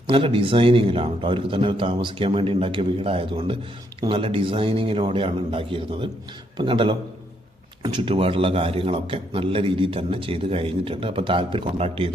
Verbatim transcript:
നല്ല ഡിസൈനിങ്ങിലാണ് കേട്ടോ. അവർക്ക് തന്നെ താമസിക്കാൻ വേണ്ടി ഉണ്ടാക്കിയ വീടായതുകൊണ്ട് നല്ല ഡിസൈനിങ്ങിലൂടെയാണ് ഉണ്ടാക്കിയിരുന്നത്. അപ്പം കണ്ടല്ലോ ചുറ്റുപാടുള്ള കാര്യങ്ങളൊക്കെ നല്ല രീതിയിൽ തന്നെ ചെയ്ത് കഴിഞ്ഞിട്ടുണ്ട്. അപ്പോൾ താല്പര്യം കോൺടാക്ട് ചെയ്ത്